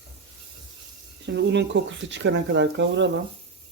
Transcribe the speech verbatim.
Şimdi unun kokusu çıkana kadar kavuralım.